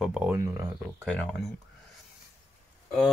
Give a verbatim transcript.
verbauen oder so, keine Ahnung.